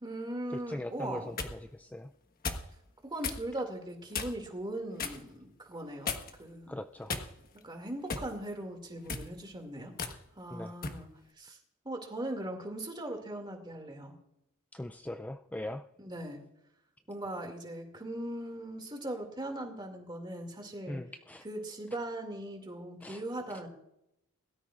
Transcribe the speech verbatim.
둘 중에 음, 어떤 걸 우와. 선택하시겠어요? 그건 둘 다 되게 기분이 좋은 그거네요. 그 그렇죠. 약간 행복한 회로 질문을 해주셨네요. 네. 아, 어, 저는 그럼 금수저로 태어나게 할래요. 금수저로요? 왜요? 네. 뭔가 이제 금수저로 태어난다는 거는 사실 음, 그 집안이 좀 부유하다는